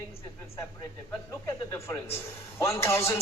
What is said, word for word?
Things has been separated, but look at the difference. one thousand